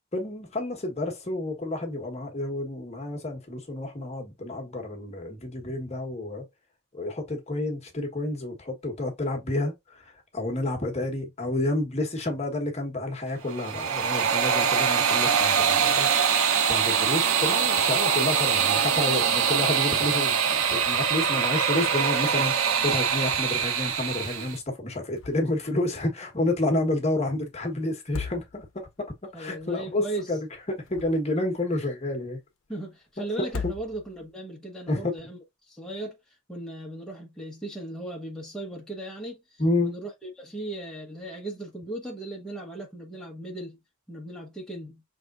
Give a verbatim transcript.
بنخلص الدرس وكل واحد يبقى معاه معاه مثلا فلوس، ونروح نقعد نأجر ال- الفيديو جيم ده و- ويحط الكوين، تشتري كوينز وتحط وتقعد تلعب بيها، او نلعب اتاري او ايام بلاي ستيشن بقى. ده اللي كان بقى الحياة كلها بقى، بنقعد لازم كلنا نخلص بعد الدروس كلها الشقة كلها طبعا يعني. حتى لو كل واحد يجيب فلوس، معاه فلوس ما معهوش فلوس، بنقعد مثلا ربع جنيه احمد، ربع جنيه محمد، ربع جنيه مصطفى، مش عارف ايه، تلم الفلوس ونطلع نعمل دورة عند بتاع البلاي ستيشن. طب لا والله بص، كان كويس. كان الجنان كله شغال يعني. خلي بالك احنا برضه كنا بنعمل كده، انا برضه ايام ما كنت صغير كنا بنروح البلاي ستيشن اللي هو بيبقى السايبر كده يعني. مم. بنروح بيبقى فيه آه، اللي هي اجهزه الكمبيوتر دي اللي بنلعب عليها، كنا بنلعب ميدل، كنا بنلعب تيكن.